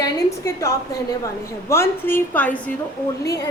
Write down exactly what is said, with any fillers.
Denims के top रहने वाले हैं one three five zero only.